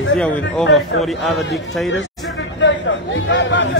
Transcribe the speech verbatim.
Here with over forty other dictators.